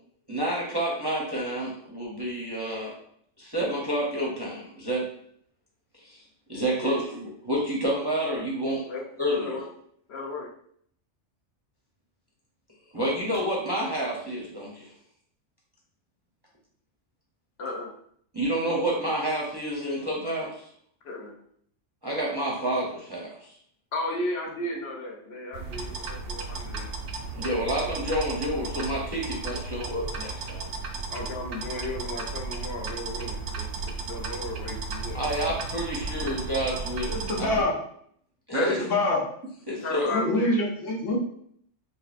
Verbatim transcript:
nine o'clock my time will be uh, seven o'clock your time. Is that is that close to what you talking about, or you want earlier? That'll work. Well, you know what my house is, don't you? Uh-uh. You don't know what my house is in Clubhouse? Uh-uh. I got my father's house. Oh yeah, I did know that. Man, I did. Yeah, well, I done joined yours, so my ticket won't show up next time. I got to join yours when I come tomorrow. I, I'm pretty sure God's with us. Mister Bob. Mister Bob. It's uh, when,